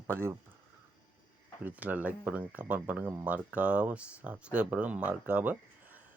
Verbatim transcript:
பதிவு பிடிச்சல லைக் பண்ணுங்கள், கமெண்ட் பண்ணுங்கள், மறக்காமல் சப்ஸ்கிரைப் பண்ணுங்கள், மறக்காமல்